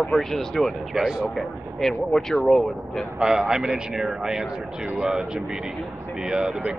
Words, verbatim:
Corporation is doing this, right? Yes. Okay. And what, what's your role with it? Uh, I'm an engineer. I answer to uh, Jim Beatty, the uh, the big